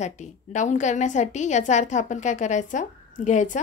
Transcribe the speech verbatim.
साठी डाऊन करण्यासाठी याचा अर्थ आपण काय करायचा घ्यायचा